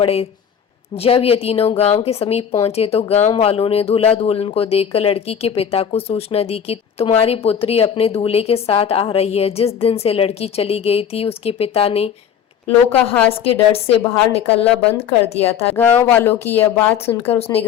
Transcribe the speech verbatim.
पड़े। जब ये तीनों गांव के समीप पहुंचे तो गांव वालों ने दूल्हा दुल्हन को देखकर लड़की के पिता को सूचना दी कि तुम्हारी पुत्री अपने दूल्हे के साथ आ रही है। जिस दिन से लड़की चली गई थी उसके पिता ने लोकाहास के डर से बाहर निकलना बंद कर दिया था। गांव वालों की यह बात सुनकर उसने